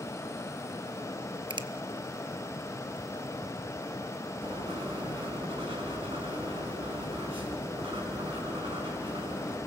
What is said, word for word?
(no speech)